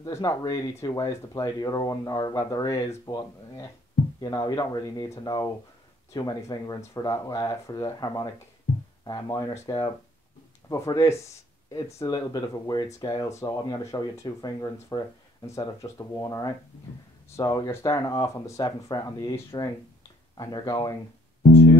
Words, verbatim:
there's not really two ways to play the other one, or well, there is, but eh, you know, you don't really need to know too many fingerings for that uh, for the harmonic uh, minor scale. But for this, it's a little bit of a weird scale, so I'm going to show you two fingerings for it instead of just the one. All right. So you're starting off on the seventh fret on the E string, and you're going two.